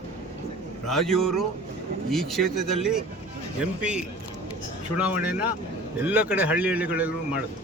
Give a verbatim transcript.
ರಾಜುವರು ಈ ಕ್ಷೇತ್ರದಲ್ಲಿ M P ಚುನಾವಣೆಯನ್ನು ಎಲ್ಲ ಕಡೆ ಹಳ್ಳಿ ಹಳ್ಳಿಗಳಲ್ಲೂ ಮಾಡಿದ್ರು.